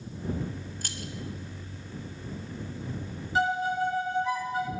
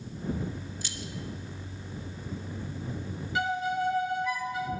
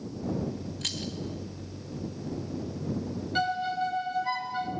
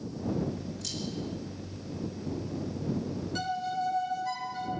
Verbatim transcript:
(no speech)